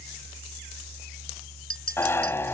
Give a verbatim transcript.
(no speech)